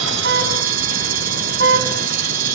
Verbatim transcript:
(no speech)